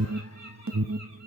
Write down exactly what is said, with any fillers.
(no speech)